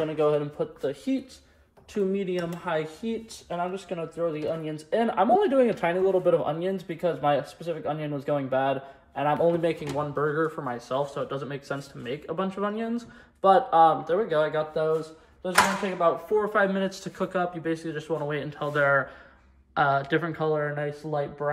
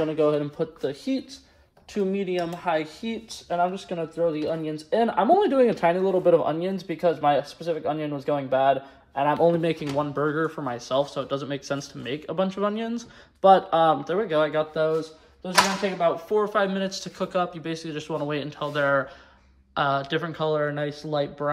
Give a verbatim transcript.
I'm gonna go ahead and put the heat to medium high heat, and I'm just gonna throw the onions in. I'm only doing a tiny little bit of onions because my specific onion was going bad, and I'm only making one burger for myself, so it doesn't make sense to make a bunch of onions. But um, there we go, I got those. Those are gonna take about four or five minutes to cook up. You basically just wanna wait until they're uh, different color, nice light brown.